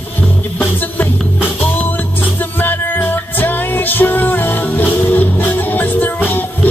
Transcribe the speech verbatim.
You visit me. Oh, it's just a matter of time. Sure.